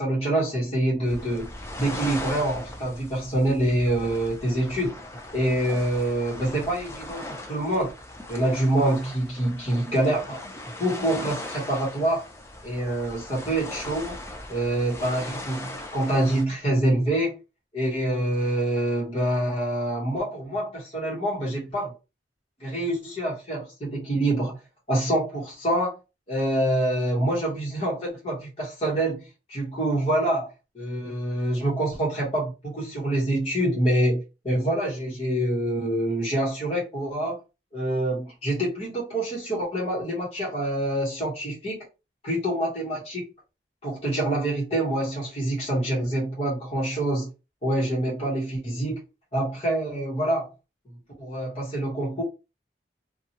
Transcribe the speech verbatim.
autre challenge, c'est essayer de, de- d'équilibrer entre ta vie personnelle et euh, tes études. Et euh, ben, c'est pas évident pour tout le monde. Il y en a du monde qui, qui, qui galère beaucoup en classe préparatoire et euh, ça peut être chaud. Euh, t'as un rythme, comme t'as dit, très élevé. Et euh, ben, moi, pour moi, personnellement, ben, j'ai pas réussi à faire cet équilibre à cent pour cent. Euh, moi, j'abusais en fait de ma vie personnelle. Du coup, voilà, euh, je me concentrais pas beaucoup sur les études, mais, mais voilà, j'ai j'ai euh, j'ai assuré quoi. Euh, j'étais plutôt penché sur les, ma- les matières euh, scientifiques, plutôt mathématiques. Pour te dire la vérité, moi, sciences physiques, ça me disait pas grand-chose. Ouais, j'aimais pas les physiques. Après, euh, voilà, pour euh, passer le concours.